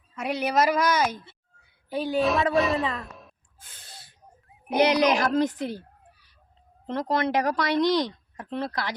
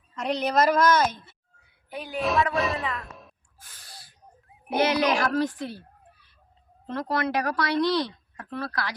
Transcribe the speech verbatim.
আরে লেবার ভাই, এই লেবার বলবে না, লে লে হাফ মিস্ত্রি, কোনো কন্ট্রাক্টও পাইনি আর কোনো কাজ